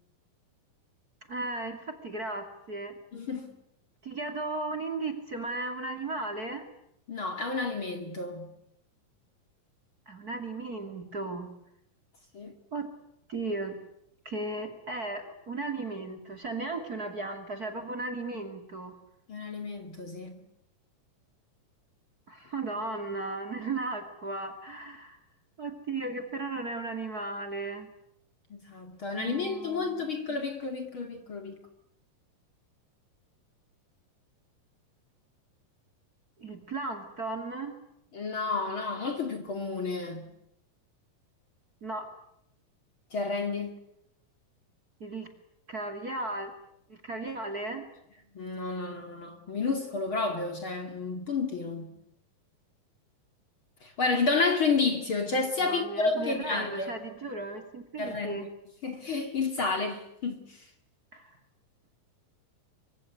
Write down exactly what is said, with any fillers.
Eh, infatti grazie. Ti chiedo un indizio, ma è un animale? No, è un alimento. È un alimento. Sì. Oddio, che è un alimento, cioè neanche una pianta, cioè proprio un alimento. È un alimento, sì. Madonna, nell'acqua. Oddio, che però non è un animale. Esatto, è un alimento molto piccolo, piccolo, piccolo, piccolo, piccolo. Il plankton? No, no, molto più comune. No, Ti arrendi? il caviale. Il caviale? No, no, no, no, no. Minuscolo proprio, cioè un puntino. Guarda, ti do un altro indizio, c'è sia No, mi, piccolo mi che arrendo, cioè grande. ti giuro, mi hai messo in Ti arrendi. crisi. Il sale.